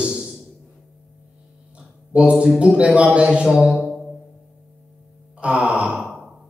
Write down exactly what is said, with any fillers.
But the book never mentioned uh,